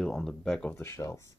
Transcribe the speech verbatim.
on the back of the shells.